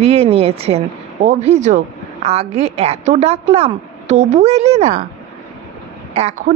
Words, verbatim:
বিয়ে নিয়েছেন। অভিযোগ, আগে এত ডাকলাম তবু এলি না, এখন